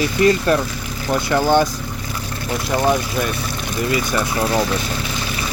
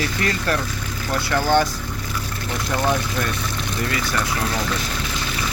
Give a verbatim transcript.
Фільтр, почалась, почалась жесть. Дивіться, що робиться.